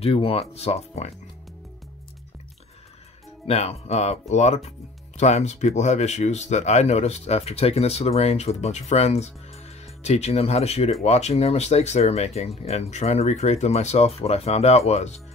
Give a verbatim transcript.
do want soft point. Now, uh, a lot of times people have issues that I noticed after taking this to the range with a bunch of friends, teaching them how to shoot it, watching their mistakes they were making, and trying to recreate them myself. What I found out was